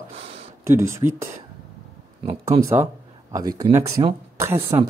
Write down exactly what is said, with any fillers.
tout de suite. Donc comme ça, avec une action très simple.